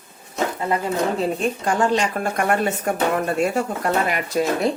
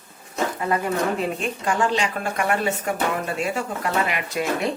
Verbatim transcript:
అలాగే మనం దీనికి కలర్ లేకుండా కలర్లెస్గా బాగుండదు, ఏదో ఒక కలర్ యాడ్ చేయండి.